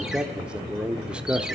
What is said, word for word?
That is a great discussion.